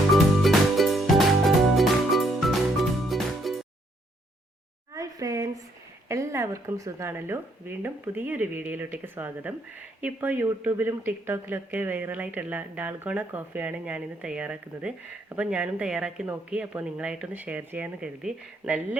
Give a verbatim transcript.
Hi friends, എല്ലാവർക്കും സുഖമാണല്ലോ. വീണ്ടും പുതിയൊരു വീഡിയോയിലോട്ടേക്ക് സ്വാഗതം. ഇപ്പോൾ യൂട്യൂബിലും ടിക്ടോക്കിലൊക്കെ വൈറലായിട്ടുള്ള ഡാൽഗോണ കോഫിയാണ് ഞാനിന്ന് തയ്യാറാക്കുന്നത്. അപ്പോൾ ഞാനും തയ്യാറാക്കി നോക്കി, അപ്പോൾ നിങ്ങളായിട്ടൊന്ന് ഷെയർ ചെയ്യാമെന്ന് കരുതി. നല്ല